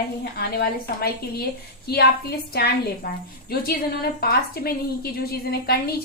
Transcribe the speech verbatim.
रहे हैं आने वाले समय के लिए कि आपके लिए स्टैंड ले पाए। जो चीज इन्होंने पास्ट में नहीं की, जो चीज इन्हें करनी